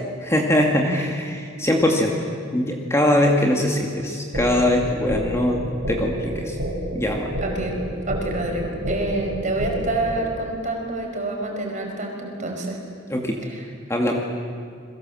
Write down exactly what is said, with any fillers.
cien por ciento. Cada vez que necesites, cada vez que puedas, no te compliques. Llama. Ok, ok, Rodrigo. Eh, te voy a estar contando y te voy a mantener al tanto entonces. Ok, hablamos.